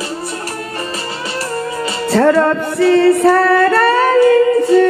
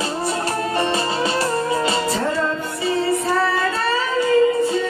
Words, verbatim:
철없이 살아